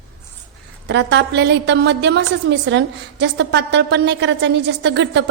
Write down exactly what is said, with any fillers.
तर आता आपल्याला इथं मध्यम असंच मिश्रण, जास्त पातळ पण नाही करायचं आणि जास्त घट्ट